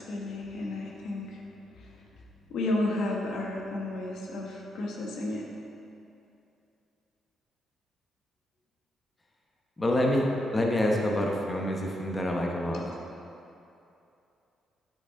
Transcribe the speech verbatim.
feeling, and I think we all have our own ways of processing it. But let me let me ask you about a film. Is a film that I like a lot.